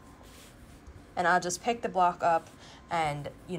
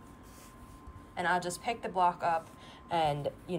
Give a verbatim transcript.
And I'll just pick the block up and, you